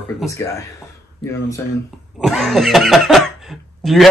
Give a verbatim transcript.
with this guy. You know what I'm saying? And, uh, do you have